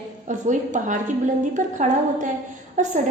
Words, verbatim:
और वो एक पहाड़ की बुलंदी पर खड़ा होता है और सडन